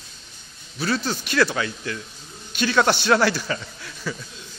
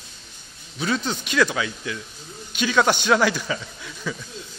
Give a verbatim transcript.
Bluetooth 切れとか言って切り方知らないとか